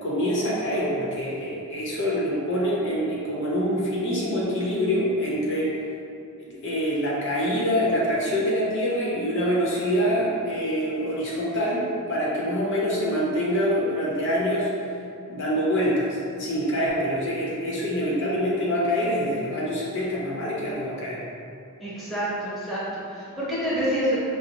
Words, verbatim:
comienza a caer, porque eh, eso lo ponen en- en- como en un finísimo equilibrio entre eh, la caída, la tracción de la Tierra y una velocidad eh, horizontal para que más o menos se mantenga du- durante años dando vueltas sin caer, pero ese- el- eso inevitablemente va a caer y desde los años setenta más vale que algo va a caer. Exacto, exacto. ¿Por qué te decía eso?